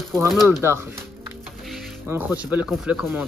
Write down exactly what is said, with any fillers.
فوها من الداخل ما ناخدش بالكم في لي كوموندير.